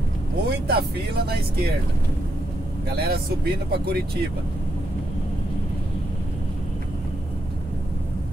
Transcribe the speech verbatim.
Muita fila na esquerda. Galera subindo para Curitiba.